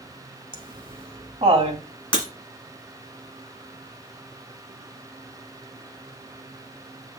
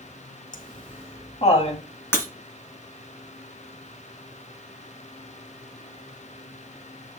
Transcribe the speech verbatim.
Hi.